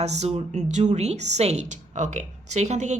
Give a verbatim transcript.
জুরি said. ওকে, so এখান থেকে